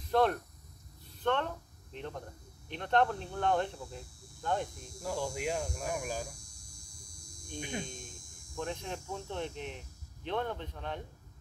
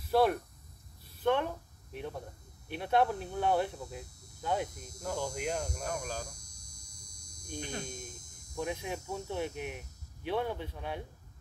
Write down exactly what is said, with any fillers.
solo, solo viró para atrás. Y no estaba por ningún lado de eso, porque, ¿sabes? Si, no, dos días, claro, no, claro. Y por ese es el punto de que yo en lo personal